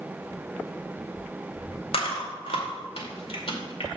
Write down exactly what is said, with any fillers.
(no speech)